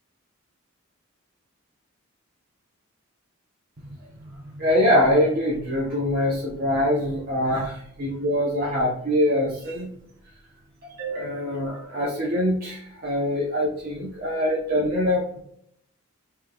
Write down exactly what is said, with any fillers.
Yeah, yeah, I did. Uh, To my surprise, uh, it was a happy accident. Uh, accident. I, I think I turned up